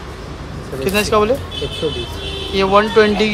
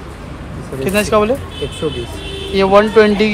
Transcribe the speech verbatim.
कितना इसका बोले? एक सौ बीस। ये वन ट्वेंटी